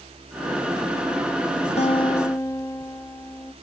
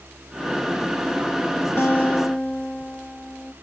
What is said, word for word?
(no speech)